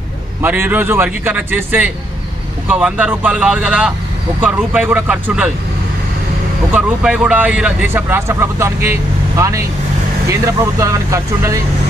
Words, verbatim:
మరి ఈరోజు వర్గీకరణ చేస్తే ఒక వంద రూపాయలు కాదు కదా, ఒక్క రూపాయి కూడా ఖర్చు ఉండదు. ఒక రూపాయి కూడా ఈ దేశ రాష్ట్ర ప్రభుత్వానికి కానీ కేంద్ర ప్రభుత్వానికి ఖర్చు ఉండదు.